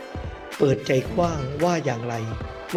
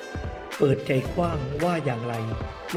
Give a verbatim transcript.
เปิดใจกว้างว่าอย่างไร